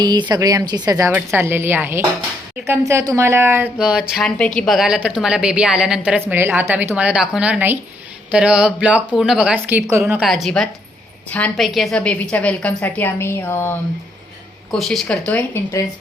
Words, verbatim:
ही सगळी आमची सजावट चाललेली आहे. वेलकमचं तुम्हाला छानपैकी बघायला तर तुम्हाला बेबी आल्यानंतरच मिळेल. आता मी तुम्हाला दाखवणार नाही, तर ब्लॉग पूर्ण बघा, स्किप करू नका अजिबात. छानपैकी असं बेबीच्या वेलकमसाठी आम्ही कोशिश करतोय एंट्रन्स